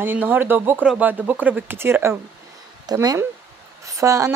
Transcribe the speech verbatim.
يعني النهارده وبكره وبعد بكره بالكتير قوي. تمام، فانا